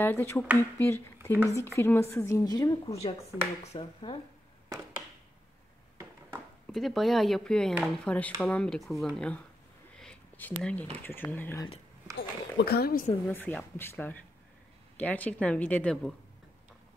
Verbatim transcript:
İleride çok büyük bir temizlik firması zinciri mi kuracaksın yoksa? Ha? Bir de bayağı yapıyor yani. Faraş falan bile kullanıyor. İçinden geliyor çocuğun herhalde. Bakar mısınız nasıl yapmışlar? Gerçekten vide de bu.